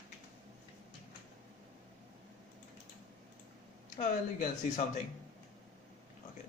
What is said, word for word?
Well, you can see something. Okay,